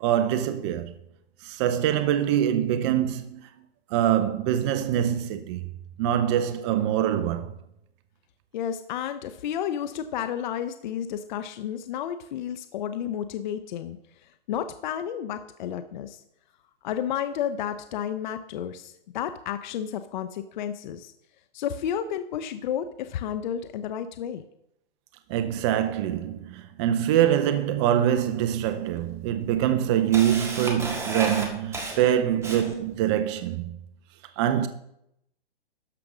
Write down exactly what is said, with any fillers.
or disappear. Sustainability it becomes a business necessity, not just a moral one. Yes, and fear used to paralyze these discussions. Now it feels oddly motivating. Not panic, but alertness. A reminder that time matters, that actions have consequences. So fear can push growth if handled in the right way. Exactly. And fear isn't always destructive. It becomes a useful when paired with direction.